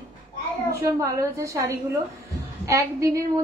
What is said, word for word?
ভীষণ ভালো হয়েছে শাড়িগুলো, একদিনের মধ্যে